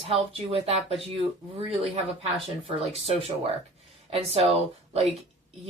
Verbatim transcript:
helped you with that, but you really have a passion for like social work. And so like